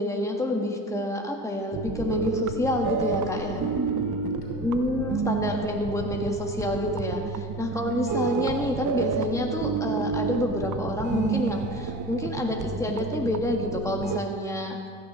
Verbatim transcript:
Gayanya tuh lebih ke, apa ya, lebih ke media sosial gitu ya, Kak, ya? Mmm, standar yang dibuat media sosial gitu ya. Nah, kalau misalnya nih, kan biasanya tuh, eee, ada beberapa orang mungkin yang mungkin adat istiadatnya beda gitu kalau misalnya